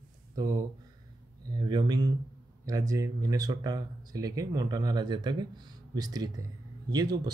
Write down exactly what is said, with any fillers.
तो व्योमिंग राज्य मिनेसोटा से लेके मोंटाना राज्य तक विस्तृत है। ये जो